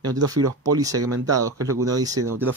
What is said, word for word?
neutrinos filos polisegmentados, que es lo que uno dice neutrinos